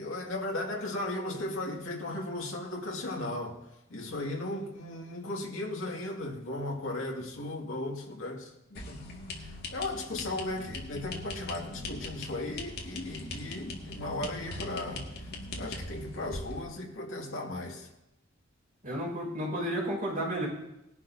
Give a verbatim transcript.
Na verdade, a precisaríamos ter feito uma revolução educacional. Isso aí não, não conseguimos ainda, igual a Coreia do Sul, ou outros lugares. É uma discussão, né, que nós temos que continuar discutindo isso aí e, e uma hora ir para... Acho que tem que ir para as ruas e protestar mais. Eu não, não poderia concordar melhor.